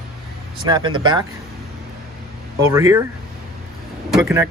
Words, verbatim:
Snap in the back over here, quick connect